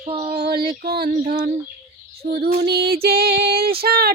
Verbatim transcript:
ফল কন্ধন শুধু নিজের স্বার্থ